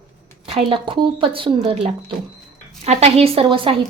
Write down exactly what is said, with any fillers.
खायला खूपच सुंदर लागतो. आता हे सर्व साहित्य